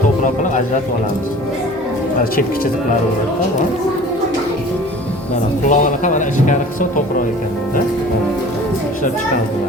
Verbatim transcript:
to'g'ri qilib ajratib olamiz. Mana chetki chiziqlari borda, mana qulog'ini ham mana ichkari qilsa to'g'ri ekan bunda. Ishlab chiqamiz.